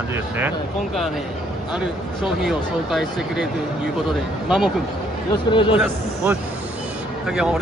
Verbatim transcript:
感じですね。今回はね、ある商品を紹介してくれるということで、マモ君、よろしくお願いします。